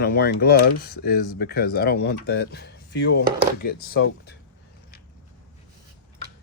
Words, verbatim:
I'm wearing gloves is because I don't want that fuel to get soaked